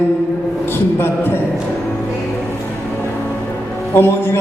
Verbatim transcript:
김밭에 어머니가